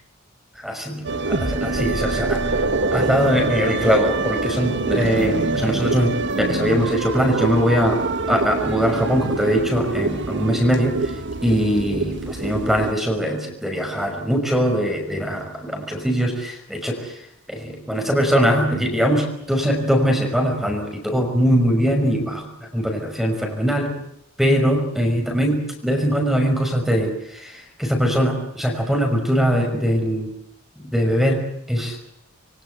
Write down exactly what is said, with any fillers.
Así, así es, o sea, has dado en el clavo, porque son, eh, o sea, nosotros nos habíamos hecho planes. Yo me voy a, a, a mudar a Japón, como te he dicho, en un mes y medio, y pues teníamos planes de eso, de, de viajar mucho, de, de ir a, a muchos sitios. De hecho, eh, bueno, esta persona, llevamos dos, dos meses, ¿vale?, hablando, y todo muy, muy bien, y bajo, la compenetración fenomenal, pero eh, también de vez en cuando habían cosas de que esta persona, o sea, en Japón la cultura de, de de beber es